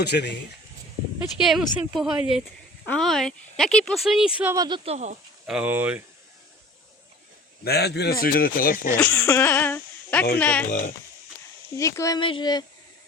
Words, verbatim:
Počkej, musím pohodit. Ahoj. Jaký poslední slovo do toho? Ahoj. Ne, ať mi neslyšete telefon. Tak ahoj, ne. Kapele. Děkujeme, že